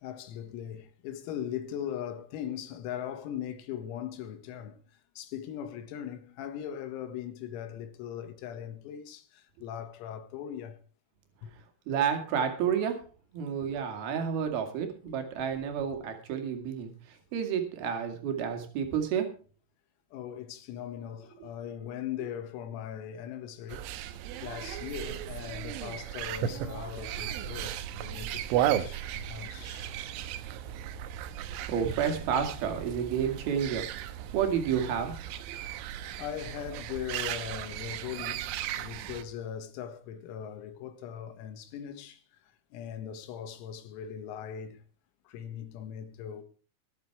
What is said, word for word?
Absolutely. It's the little uh, things that often make you want to return. Speaking of returning, have you ever been to that little Italian place, La Trattoria? La Trattoria? Oh, yeah, I have heard of it, but I never actually been. Is it as good as people say? Oh, it's phenomenal. I went there for my anniversary last year, and the pasta was out of this world. The music was Wow. top notch. Oh, fresh pasta is a game changer. What did you have? I had their uh, ravioli, which was uh, stuffed with uh, ricotta and spinach, and the sauce was really light, creamy tomato.